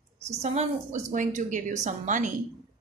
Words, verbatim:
So someone was going to give you some money